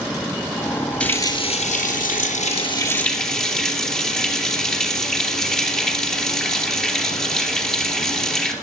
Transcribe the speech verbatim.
(no speech)